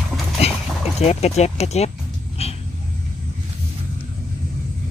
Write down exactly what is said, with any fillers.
กระเจ็บกระเจ็บกระเจ็บ